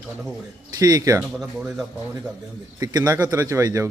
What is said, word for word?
ਗੱਲ ਹੋ ਰਿਹਾ। ਠੀਕ ਆ, ਪਤਾ ਬੋਲੇ ਦਾ ਆਪਾਂ ਉਹ ਨਹੀਂ ਕਰਦੇ ਹੁੰਦੇ। ਤੇ ਕਿੰਨਾ ਕੁ ਤੇਰਾ ਚਵਾਈ ਜਾਊ?